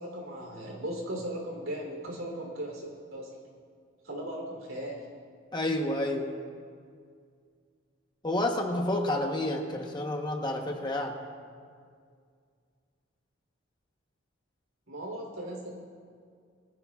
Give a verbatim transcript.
رقم ع- يعني بص، كسر رقم جامد، كسر رقم قياسي اصلا، خلاه بقى رقم خيالي. ايوه ايوه. هو اصلا متفوق عالميا كريستيانو رونالدو على فكره يعني. ما هو اصلا يا اسطى